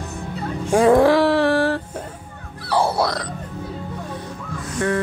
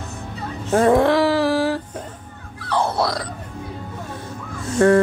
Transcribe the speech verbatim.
嗯，好玩。嗯。